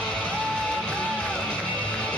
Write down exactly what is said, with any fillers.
(no speech)